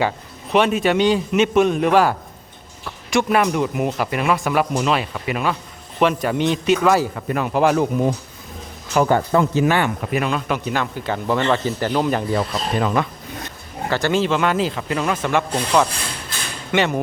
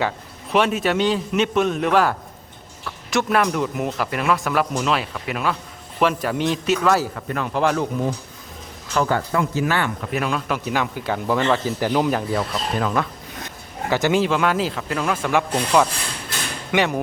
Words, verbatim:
ควรที่จะมีนิปปุลหรือว่าจุ๊บน้ำดูดหมูครับพี่น้องเนาะสำหรับหมูน้อยครับพี่น้องเนาะควรจะมีติดไว้ครับพี่น้องเพราะว่าลูกหมูเขาก็ต้องกินน้ำครับพี่น้องเนาะต้องกินน้ำคือกันบ่แม่นว่ากินแต่นมอย่างเดียวครับพี่น้องเนาะก็จะมีอยู่ประมาณนี้ครับพี่น้องเนาะสำหรับกรงคลอดแม่หมู